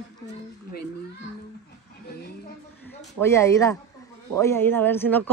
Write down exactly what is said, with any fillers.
Voy a ir a, voy a ir a ver si no